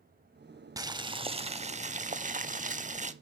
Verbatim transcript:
(no speech)